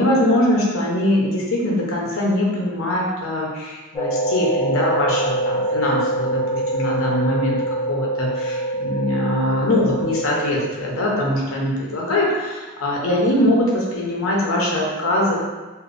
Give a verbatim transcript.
возможно, что они действительно до конца не понимают, а, а, степень, да, вашего там финансового, допустим, на данный момент какого-то, м, а, ну, вот несоответствия, да, тому, что они предлагают. А, и они могут воспринимать ваши отказы